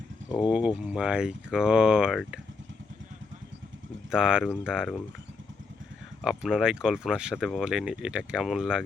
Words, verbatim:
ও মাই god, দারুণ দারুণ। আপনারাই কল্পনার সাথে বলেন এটা কেমন লাগে।